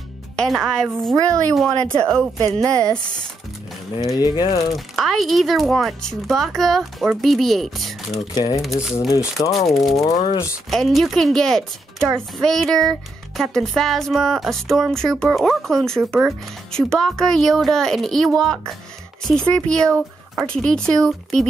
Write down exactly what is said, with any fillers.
and I really wanted to open this. And there you go. I either want Chewbacca or B B eight. Okay, this is the new Star Wars. And you can get Darth Vader, Captain Phasma, a Stormtrooper or Clone Trooper, Chewbacca, Yoda, an Ewok, C three P O, R two D two, B B